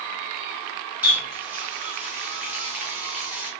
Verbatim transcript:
(no speech)